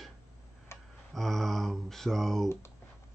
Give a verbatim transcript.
Um, so